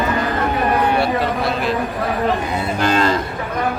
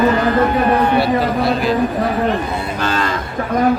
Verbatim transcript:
চুয়াত্তর ভাঙ্গে